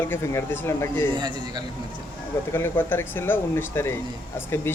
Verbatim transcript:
কালকে ফিঙ্গার দিয়েছিলেন নাকি? হ্যাঁ জি জি কালকে ফিঙ্গার দিয়েছিলাম। গতকালকে কত তারিখ ছিল? উনিশ তারিখ। আজকে